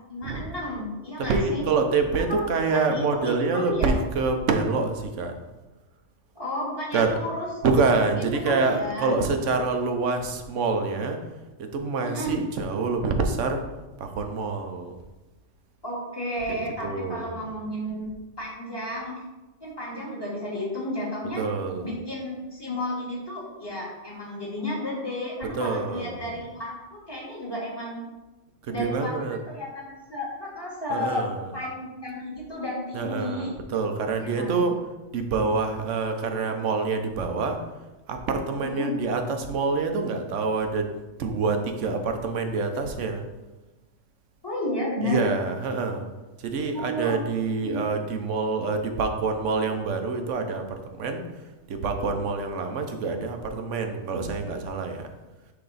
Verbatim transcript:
lima enam, iya nggak sih? Tapi kalau T B itu kayak modelnya oh, lebih iya. ke belok sih Kak. Oh, bukan yang lurus. Bukan, jadi kayak ya. Kalau secara luas mallnya itu masih hmm. jauh lebih besar Pakuan Mall. Oke, gitu. Tapi kalau ngomongin panjang, mungkin panjang juga bisa dihitung jatuhnya. Betul. Bikin si mall ini tuh ya emang jadinya gede. Tapi Betul. kalau dilihat dari luar tuh kayaknya juga emang gede dari luar tuh kelihatan se se uh. panjang gitu dan tinggi. Uh, betul, karena dia itu di bawah, uh, karena mallnya di bawah, apartemen yang di atas mallnya itu nggak tahu ada dua tiga apartemen di atasnya. Oh iya. Iya. Uh, jadi oh. ada di uh, di mall uh, di Pakuan Mall yang baru itu ada apartemen, di Pakuan Mall yang lama juga ada apartemen kalau saya nggak salah ya.